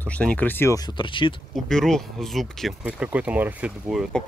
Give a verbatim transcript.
потому что некрасиво все торчит. Уберу зубки, хоть какой-то марафет будет.